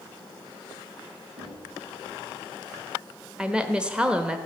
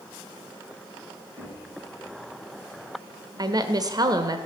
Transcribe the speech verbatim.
I met Miss Hallam at